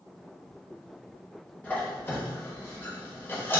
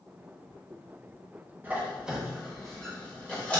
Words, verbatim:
(no speech)